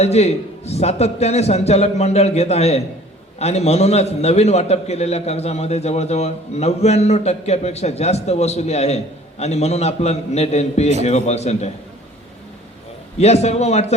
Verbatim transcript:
जे सातत्याने संचालक मंडळ घेत आहे आणि म्हणूनच नवीन वाटप केलेल्या कर्जामध्ये जवळजवळ नव्याण्णव टक्क्यापेक्षा जास्त वसुली आहे आणि म्हणून आपला net N P A zero percent आहे। या सर्व वाटचाल